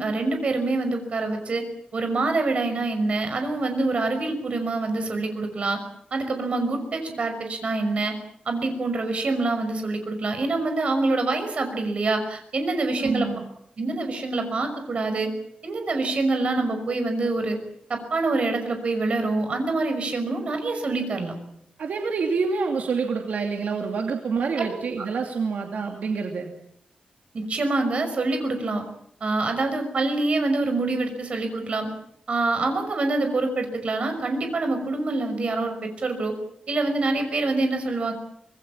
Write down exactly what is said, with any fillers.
அ ரெண்டு பேருமே வந்து உட்கார வச்சு, ஒரு மாதவிடாய்னா என்ன? அதுவும் வந்து ஒரு அறிவியல் பூர்வமா வந்து சொல்லிக் குடுக்கலாம். அதுக்கப்புறமா குட் டச், பேட் டச்னா என்ன? அப்படி போன்ற விஷயம்லாம் வந்து சொல்லிக் குடுக்கலாம். ஏன்னா வந்து அவங்களோட வயசு அப்படி இல்லையா? எந்தெந்த விஷயங்கள பா ம். எந்தெந்த விஷயங்கள பார்க்கக்கூடாது? எந்தெந்த விஷயங்கள்லாம் நம்ம போய் வந்து ஒரு தப்பான ஒரு இடத்துல போய் விழறோம்? அந்த மாரி விஷயங்களும் நெறைய சொல்லி தரலாம். அதே மாரி இதையுமே அவங்க சொல்லிக் குடுக்கலாம் இல்லைங்களா? ஒரு வகுப்பு மாரி வச்சு, இதெல்லாம் சும்மா தான் அப்படிங்கிறது. நிச்சயமாங்க சொல்லிக் குடுக்கலாம். அ அதாவது பள்ளியே வந்து ஒரு முடிவெடுத்து சொல்லிக் குடுக்கலாம். அ அவங்க வந்து அத பொறுப்பெடுத்துக்கலாம்னா, கண்டிப்பா நம்ம குடும்பம்ல வந்து யாரோ ஒரு பெற்றோர்களோ, இல்ல வந்து நெறைய பேர் வந்து என்ன சொல்லுவாங்க